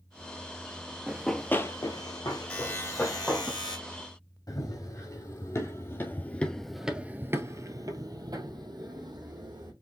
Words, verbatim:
(no speech)